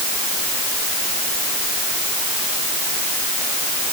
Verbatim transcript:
(no speech)